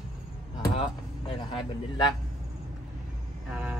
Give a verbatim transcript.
Đó, đây là hai bình đinh lăng. À,